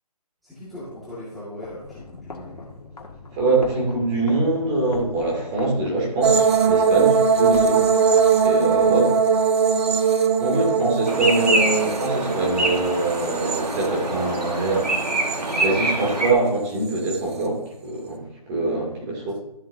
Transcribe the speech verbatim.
C'est qui, toi, pour toi, les favoris à la prochaine Coupe du Monde? Ça va, la prochaine Coupe du Monde. euh, Bon, la France, déjà, je pense. L'Espagne aussi. Et euh, ouais. Bon, ouais, France, Espagne. euh, France, Espagne. euh, Peut-être après un Brésil, je pense pas. Argentine, peut-être encore. Qui peut, qui peut, qui va sauter.